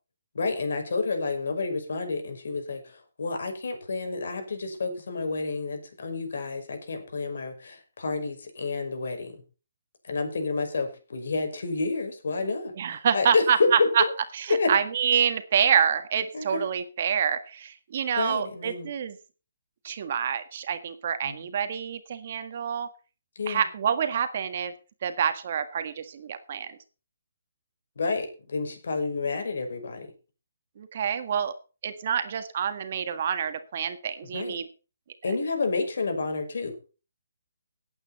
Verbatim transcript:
Right, and I told her, like, nobody responded, and she was like, "Well, I can't plan it, I have to just focus on my wedding, that's on you guys, I can't plan my parties and the wedding." And I'm thinking to myself, "Well, you had two years, why not?" Yeah. I Yeah. I mean, fair, it's Uh-huh. totally fair. You Right, know, and this then is too much, I think, for Mhm. anybody to handle. Ha Yeah. what would happen if the bachelorette party just didn't get planned? Right, then she'd probably be mad at everybody. M'kay, well, it's not just on the maid of honor to plan things, you Right, need y uh and you have a matron of honor too.